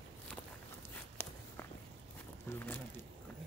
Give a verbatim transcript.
Belumnya nanti.